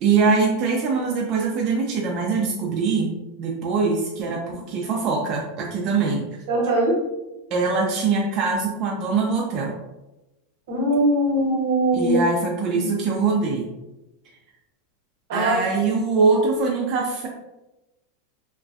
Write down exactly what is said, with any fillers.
E aí, três semanas depois, eu fui demitida. Mas eu descobri depois que era porque fofoca, aqui também. Aham. Ela tinha caso com a dona do hotel. E aí Hum. foi por isso que eu rodei. Ai, Aí o outro foi num café.